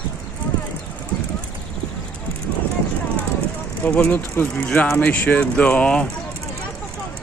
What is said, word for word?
Powolutku zbliżamy się do